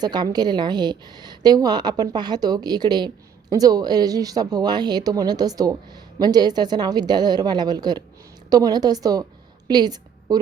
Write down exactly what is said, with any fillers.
काम केलेलं आहे, तेव्हा आपण पाहतो की इकडे जो रजनीशचा भाऊ आहे तो म्हणत असतो, म्हणजेच त्याचं नाव विद्याधर वालावलकर, तो म्हणत असतो प्लीज